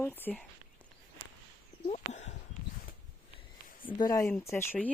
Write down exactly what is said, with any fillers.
році. Ну, збираємо це, що є.